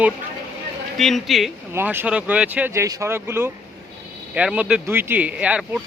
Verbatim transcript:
মোট তিনটি মহাসড়ক রয়েছে, যেই সড়কগুলো এর মধ্যে দুইটি এয়ারপোর্ট